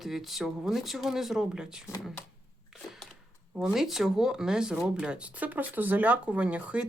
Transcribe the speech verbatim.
від цього. Вони цього не зроблять. Вони цього не зроблять. Це просто залякування, хитрість.